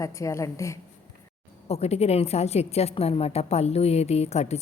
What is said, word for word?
Cut చేయాలంటే ఒకటికి రెండు సార్లు చెక్ చేస్తున్నాను అనమాట. పళ్ళు ఏది కట్